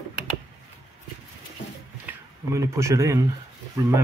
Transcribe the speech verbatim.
When you push it in, remember